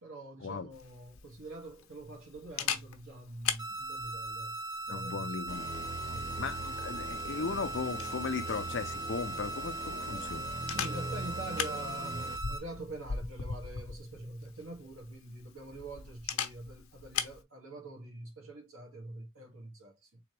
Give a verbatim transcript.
Però diciamo, wow. Considerato che lo faccio da due anni, sono già un buon livello. È un buon livello. Ma uno come li trova? Cioè si compra? Come, come funziona? In realtà in Italia è reato penale prelevare queste specie protette in natura, quindi dobbiamo rivolgerci ad, ad allevatori specializzati e autorizzati. Sì.